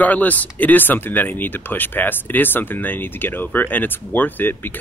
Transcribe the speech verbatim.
Regardless, it is something that I need to push past. It is something that I need to get over, and it's worth it because